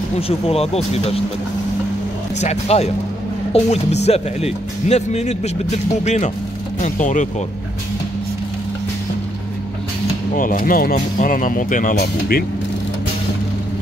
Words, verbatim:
ونشوفوا لا دوس كيفاش تبدا. تسع دقايق طولت بزاف عليه، تسعة مينوت باش بدلت بوبينه، ان طون ريكورد. فوالا هنا رانا مونطينا لا بوبين.